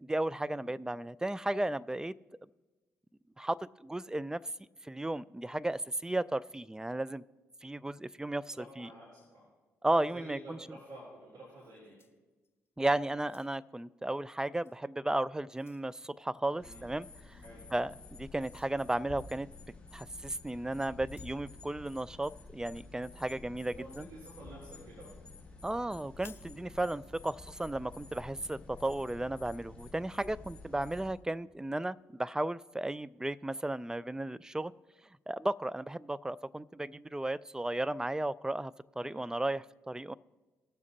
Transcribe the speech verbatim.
دي أول حاجة أنا بقيت باعملها. تاني حاجة أنا بقيت حاطط جزء لنفسي في اليوم، دي حاجة أساسية ترفيهي، يعني أنا لازم في جزء في يومي أفصل فيه. آه، يومي ما يكونش يعني أنا أنا كنت أول حاجة باحب بقى أروح الgym الصبح خالص تمام، فدي كانت حاجة أنا باعملها وكانت بتحسسني إن أنا بادئ يومي بكل نشاط، يعني كانت حاجة جميلة جدًا. آه، وكانت بتدّيني فعلًا ثقة خصوصًا لمّا كنت باحس التطوّر اللي أنا باعمله، وتاني حاجة كنت باعملها كانت إن أنا باحاول في أي break مثلًا ما بين الشغل آآ باقرأ، أنا باحب أقرأ، فكنت باجيب روايات صغيّرة معايا وأقرأها في الطريق وأنا رايح في الطريق